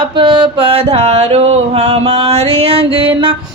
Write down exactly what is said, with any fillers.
आप पधारो हमारे अंगना।